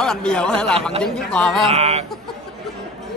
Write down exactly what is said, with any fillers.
Anh bây giờ có thể làm bằng chứng trước tòa phải không? À.